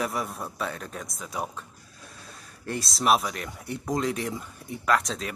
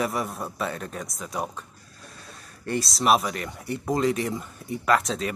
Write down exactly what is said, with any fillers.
Never betted against the Doc. He smothered him, he bullied him, he battered him.